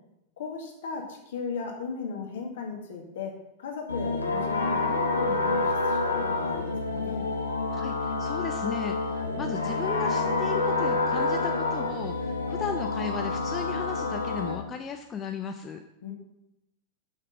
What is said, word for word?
こうした地球や海の変化について家族や友人とどのように話したことがありますかね。はい、そうですね。まず自分が知っていることや感じたことを普段の会話で普通に話すだけでも分かりやすくなります。